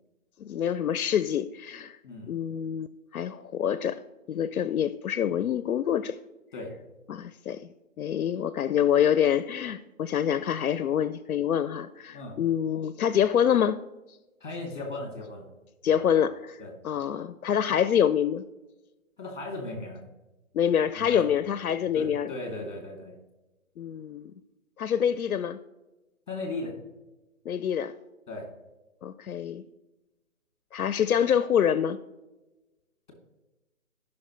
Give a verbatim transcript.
没有什么事迹，嗯，还活着，一个正也不是文艺工作者。对，哇塞，哎，我感觉我有点，我想想看还有什么问题可以问哈。嗯，他结婚了吗？他也结婚了，结婚了。结婚了。对。啊、呃，他的孩子有名吗？他的孩子没名儿。没名儿，他有名儿，他孩子没名儿。对对对对对。嗯，他是内地的吗？他内地的。内地的。对。OK。他是江浙沪人吗？